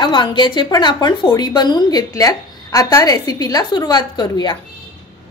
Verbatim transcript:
वांग्याचे पण आपण फोडी बनवून घेतल्यात। आता रेसिपीला सुरुवात करूया।